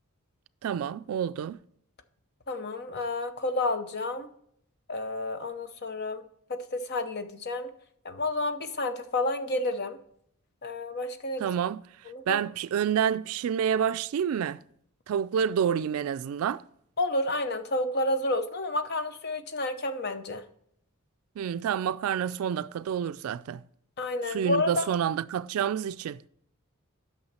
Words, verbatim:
Tamam, oldu. Tamam. Ee, kola alacağım. Ee, ondan sonra patatesi halledeceğim. Ya, o zaman bir saate falan gelirim. Ee, başka ne diyeceğim? Tamam. Ha, Ben pi- önden pişirmeye başlayayım mı? Tavukları doğrayayım en azından. olur, aynen, tavuklar hazır olsun ama makarna suyu için erken bence. Hmm, tamam, makarna son dakikada olur zaten. Aynen. Bu Suyunu da son arada anda katacağımız için.